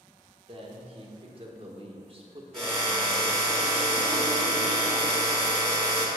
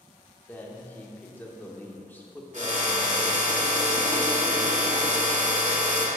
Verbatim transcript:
Then he picked up the leaves, put them